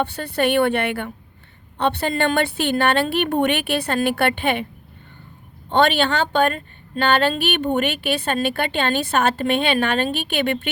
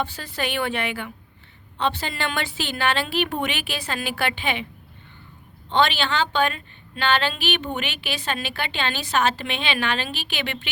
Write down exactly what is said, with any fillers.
Option सही हो जाएगा। ऑप्शन नंबर सी नारंगी भूरे के सन्निकट है और यहाँ पर नारंगी भूरे के सन्निकट यानी साथ में है। नारंगी के विपरीत